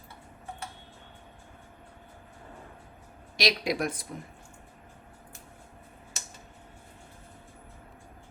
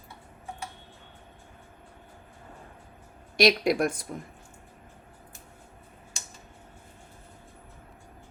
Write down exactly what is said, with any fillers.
एक table spoon,